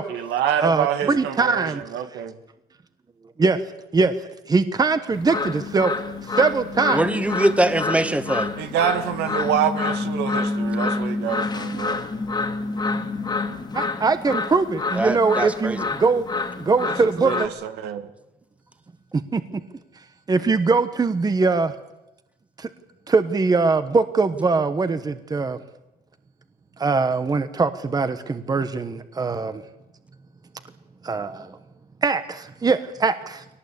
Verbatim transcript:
He lied uh, about his three times. Okay. Yes, yes. He contradicted himself several times. Where did you get that information from? He got it from the Nuwabian pseudo-history. That's what he got it from. I, I can prove it. That, you know, if crazy. you go go that's to the book. Of, if you go to the uh, to, to the uh, book of uh, what is it? Uh, uh, when it talks about his conversion. Um, uh, Acts, yeah, Acts.